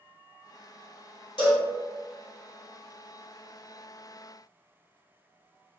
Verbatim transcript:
(no speech)